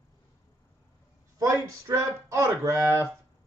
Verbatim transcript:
Fight strap autograph,